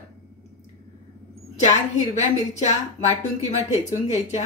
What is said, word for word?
चार हिरव्या मिरच्या वाटून किंवा ठेचून घ्यायच्या,